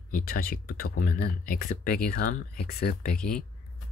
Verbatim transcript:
이 차식부터 보면은 x 빼기 삼, x 빼기